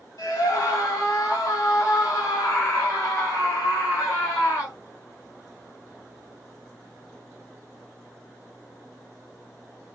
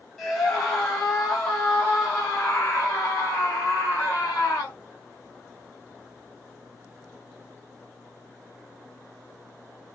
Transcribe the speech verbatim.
(no speech)